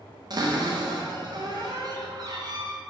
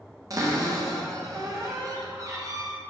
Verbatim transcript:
(no speech)